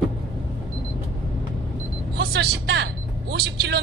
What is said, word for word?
헛솔 식당 오십 킬로미터